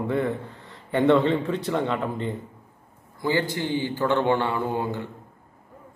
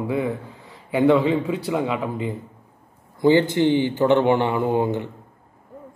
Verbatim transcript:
வந்து எந்த வகையிலும் பிரிச்சுலாம் காட்ட முடியாது. முயற்சி தொடர்பான அனுபவங்கள்